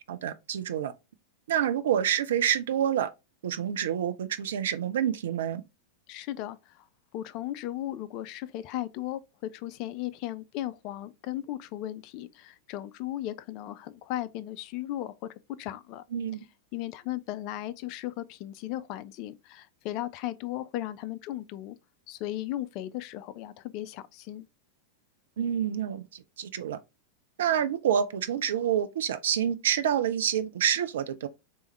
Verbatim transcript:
好的，记住了。那如果施肥施多了，补充植物会出现什么问题吗？是的，补充植物如果施肥太多，会出现叶片变黄、根部出问题，整株也可能很快变得虚弱或者不长了。嗯，因为它们本来就适合贫瘠的环境，肥料太多会让它们中毒，所以用肥的时候要特别小心。嗯，那我记记住了。那如果补充植物不小心吃到了一些不适合的东